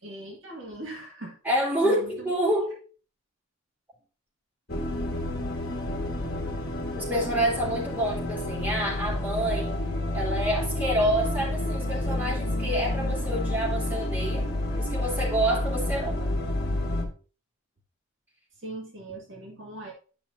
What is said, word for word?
Eita, menina. É muito bom. Os personagens são muito bons, tipo assim, a, a mãe, ela é asquerosa, sabe assim, os personagens que é pra você odiar, você odeia. Os que você gosta, você ama. Sim, sim, eu sei bem como é.